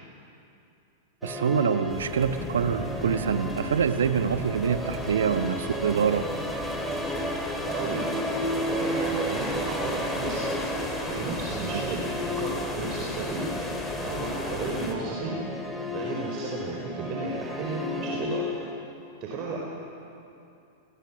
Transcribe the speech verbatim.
بس هو لو المشكلة بتتكرر كل سنة أفرق إزاي بين عطل البنية التحتية وبين سوء إدارة؟ غالبا السبب في البنية التحتية مش الإدارة. تكرار